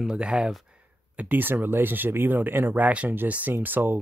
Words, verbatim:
you know, to have a decent relationship, even though the interaction just seems so